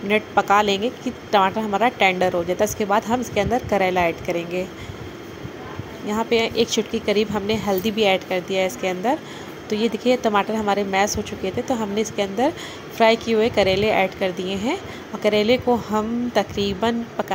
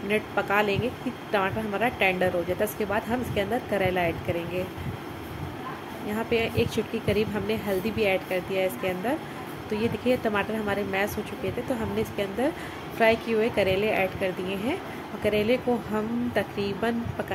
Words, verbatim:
Minute पका लेंगे कि टमाटर हमारा टेंडर हो जाता है। उसके बाद हम इसके अंदर करेला ऐड करेंगे। यहाँ पे एक चुटकी करीब हमने हल्दी भी ऐड कर दिया है इसके अंदर। तो ये देखिए टमाटर हमारे मैश हो चुके थे, तो हमने इसके अंदर फ्राई किए हुए करेले ऐड कर दिए हैं और करेले को हम तकरीबन पका